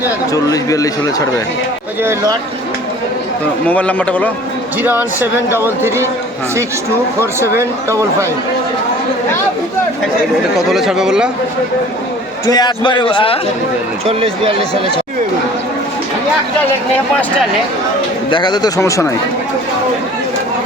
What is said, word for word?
চল্লিশ বিয়াল্লিশ হলে ছাড়বে। তো মোবাইল নাম্বারটা বলো। Zero one seven double three six two four seven double five. কত হলে ছাড়বে বললা? একবারে চল্লিশ বিয়াল্লিশ হলে ছাড়বে। দেখা যায় তো, সমস্যা নাই।